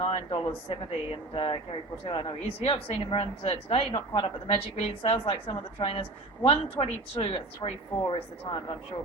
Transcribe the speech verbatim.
nine dollars seventy, and uh, Gary Portell, I know he is here. I've seen him around uh, today, not quite up at the Magic Million sales like some of the trainers. one twenty-two at three four is the time, but I'm sure